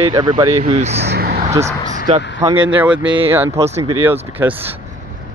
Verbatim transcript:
Everybody who's just stuck, hung in there with me on posting videos, because